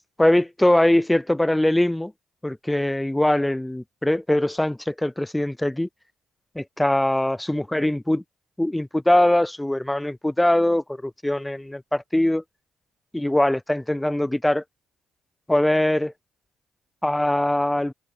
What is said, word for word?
Pues he visto ahí cierto paralelismo, porque igual el pre- Pedro Sánchez, que es el presidente aquí, está su mujer impu- imputada, su hermano imputado, corrupción en el partido. Igual está intentando quitar poder al